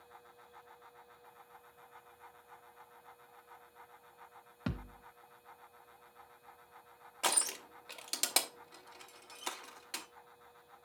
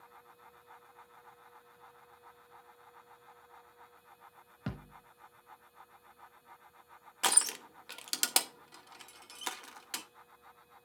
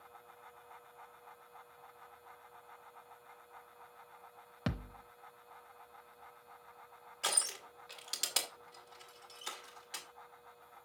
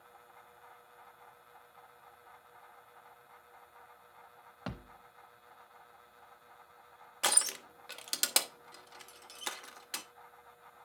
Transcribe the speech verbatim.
(no speech)